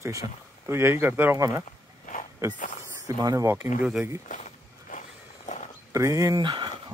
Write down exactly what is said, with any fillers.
Station. तो यही करता रहूँगा मैं, इस बहाने वॉकिंग भी हो जाएगी। ट्रेन